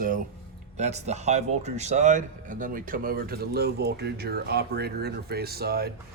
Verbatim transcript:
So that's the high voltage side, and then we come over to the low voltage or operator interface side.